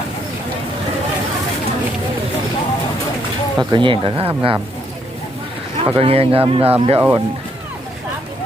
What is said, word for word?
ผักกระเยงก็งามงามผักกระเยงงามงามเดี๋ยวอ่อน